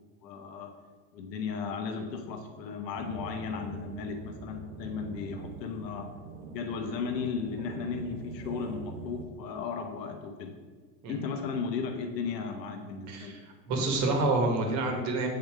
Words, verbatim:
و والدنيا لازم تخلص في ميعاد معين عند المالك مثلًا، دايمًا بيحط لنا جدول زمني لإن إحنا ننهي فيه الشغل المطلوب في أقرب وقت وكده. أنت إمم. مثلًا مديرك إيه الدنيا معاك بالنسبة له؟ بُص الصراحة هو المدير عندنا